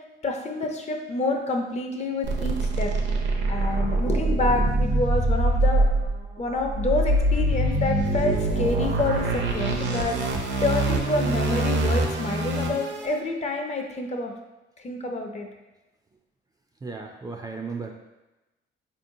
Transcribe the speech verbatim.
trusting the ship more completely with each step. And looking back, it was one of the one of those experiences that felt scary for a second, but turned into a memory worth smiling about every time I think about think about it. Yeah, oh, I remember.